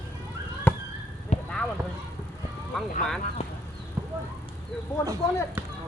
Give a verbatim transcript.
Đá mình thôi. Bắn một màn. Vô được con đi.